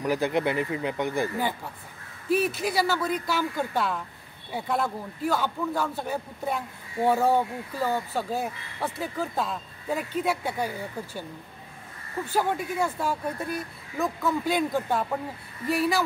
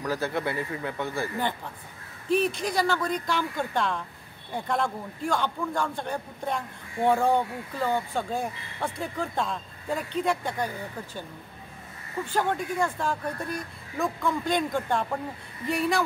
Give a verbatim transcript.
म्हळ्यार ताका बेनिफीट मेळपाक जाय मेळपाक जाय ती इतली जेन्ना बरी काम करता हेका लागून ती आपूण जावन सगळ्या कुत्र्यांक व्हरप उखलप सगळे असले करता जाल्यार कित्याक ताका हें करचें न्हू खुबशे फावटी कितें आसता खंय तरी लोक कंप्लेन करता पण येयना